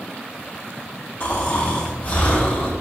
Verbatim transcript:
(no speech)